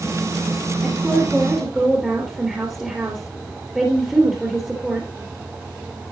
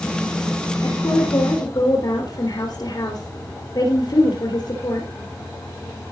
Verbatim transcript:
Espo is going to go about from house to house, begging food for his support.